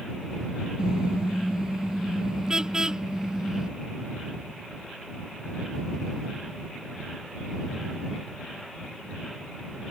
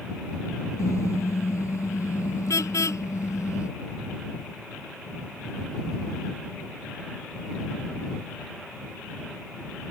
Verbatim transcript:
(no speech)